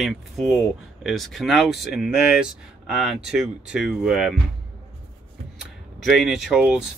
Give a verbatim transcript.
same floor as Knaus in theirs, and two two um, drainage holes